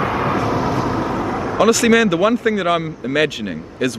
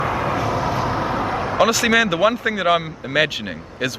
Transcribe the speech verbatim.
Honestly, man, the one thing that I'm imagining is